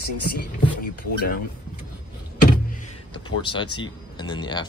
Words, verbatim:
Seat when you pull down the port side seat, and then the after